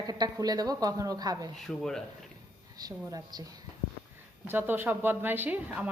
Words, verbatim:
প্যাকেটটা খুলে দেবো, কখন ও খাবে। শুভরাত্রি। শুভরাত্রি। যত সব বদমাইশি আমার